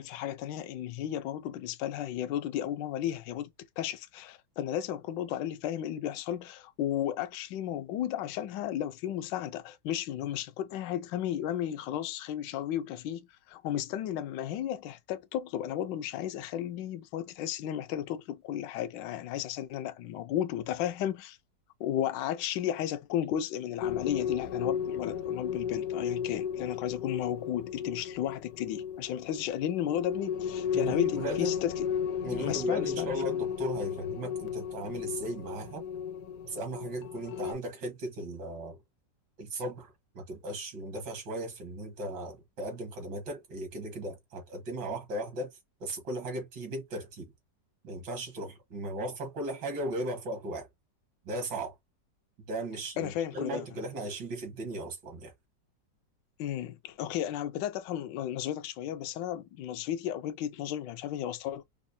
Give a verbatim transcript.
في حاجة تانية إن هي برضه بالنسبة لها هي برضه دي أول مرّة ليها، هي برضه بتكتشف، فأنا لازم أكون برضه على الأقل فاهم إيه اللي بيحصل وactually موجود عشانها لو في مساعدة، مش إن هو مش هاكون قاعد رامي رامي خلاص خيري شرّي وكفيه ومستني لمّا هي تحتاج تطلب، أنا برضه مش عايز أخلّي مراتي تحس إن هي محتاجة تطلب كل حاجة، أنا عايز أحسّسها إن أنا لأ، أنا موجود ومتفهم وactually عايز أكون جزء من العملية دي، اللي إحنا نربي الولد أو نربي البنت أيًا كان، اللي أنا عايز أكون موجود، أنتِ مش لوحدِك في دي، عشان ما تحسّش لإن الموضوع ده ابني في أنا قريت إن في ستات ك من ما هنا اسمعني، لله إن شاء اسمعني الله ف الدكتور هيفهمك أنت تتعامل إزاي معاها، بس أهم حاجة تكون أنت عندك حتة ال- الصبر، ما تبقاش مندفع شوية في إن أنت تقدم خدماتك، هي كده كده هتقدمها واحدة واحدة، بس كل حاجة بتيجي بالترتيب، ما ينفعش تروح موفر كل حاجة وجايبها في وقت واحد، ده صعب، ده مش أنا مش فاهم ده كل المنطق ده. اللي احنا عايشين بيه في الدنيا أصلا يعني. إمم، أوكي، أنا بدأت أفهم ن نظرتك شوية، بس أنا نظرتي أو وجهة نظري يعني مش عارف هي واصلة لك